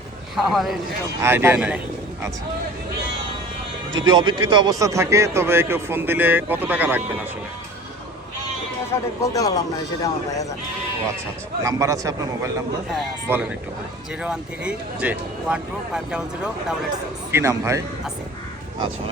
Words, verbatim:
Idea নাই। আচ্ছা, যদি অবিকৃত অবস্থা থাকে তবে কেউ ফোন দিলে কত টাকা রাখবেন আসলে? বলতে পারলাম না, সেটা আমার ভাইয়া জানে। ও আচ্ছা আচ্ছা, নাম্বার আছে আপনার? মোবাইল নাম্বার বলেন একটু। জিরো ওয়ান থ্রি জি one two five double zero double eight six. কি নাম ভাই? আছে। আচ্ছা।